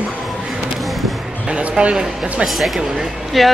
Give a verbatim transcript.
And that's probably like, that's my second winner. Yeah.